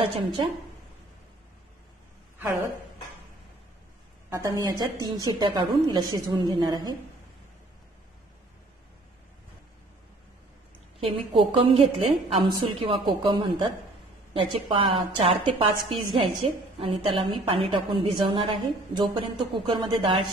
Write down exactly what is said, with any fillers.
चमचा हळद. आता मी याच्यात तीन शिट्ट्या काढून हिला शिजवून घेणार आहे. हे मी कोकम घेतले, आमसूल किंवा कोकम म्हणतात. याचे चार ते पाच पीस घ्यायचे आणि त्याला मी पाणी टाकून भिजवणार आहे. जोपर्यंत कुकरमध्ये डाळ